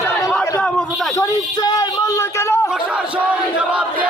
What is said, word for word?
শরীফ চাই, মাল্য কেন? প্রশাসন জবাব